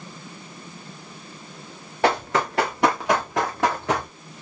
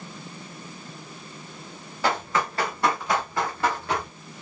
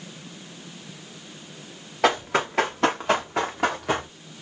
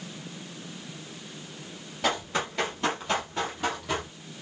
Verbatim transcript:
(no speech)